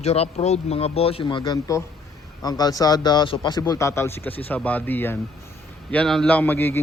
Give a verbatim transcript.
Medyo rough road mga boss, yung mga ganito ang kalsada, so possible tatalsik kasi sa body yan. Yan ang lang magiging